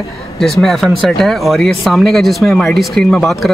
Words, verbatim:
जिसमें F M set है, और ये सामने का जिसमें एम आई डी स्क्रीन में बात कर